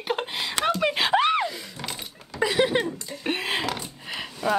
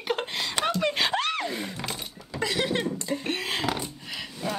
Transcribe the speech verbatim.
Help me! Ah!